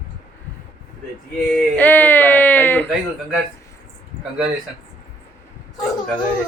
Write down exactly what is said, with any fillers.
Yay! Super. Thank you, thank you, congrats. Congratulations. Congratulations.